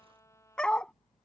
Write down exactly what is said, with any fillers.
(no speech)